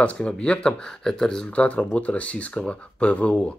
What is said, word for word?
объектам, это результат работы российского ПВО.